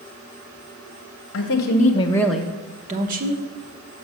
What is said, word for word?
I think you need me, really, don't you?